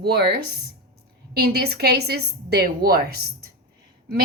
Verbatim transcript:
worse. In these cases, the worst.